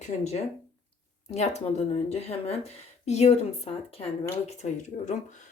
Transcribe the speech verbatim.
İlk önce yatmadan önce hemen bir yarım saat kendime vakit ayırıyorum.